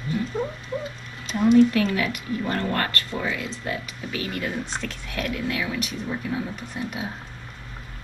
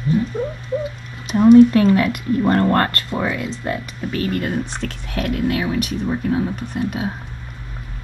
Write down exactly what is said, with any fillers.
The only thing that you want to watch for is that the baby doesn't stick his head in there when she's working on the placenta.